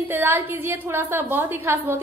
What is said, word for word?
इंतजार कीजिए, थोड़ा सा बहुत ही खास बहुत